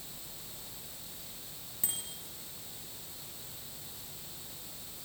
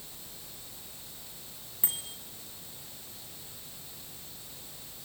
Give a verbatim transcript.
(no speech)